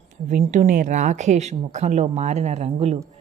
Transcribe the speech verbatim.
వింటూనే రాకేష్ ముఖంలో మారిన రంగులు